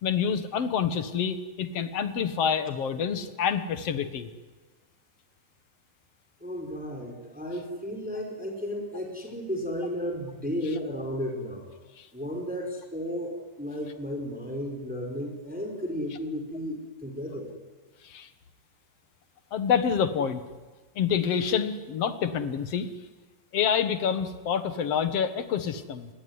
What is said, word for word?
When used unconsciously, it can amplify avoidance and passivity. All right. I feel like I can actually design a day around it now. One that's all like my mind, learning, and creativity together. Uh, that is the point. Integration, not dependency. A I becomes part of a larger ecosystem.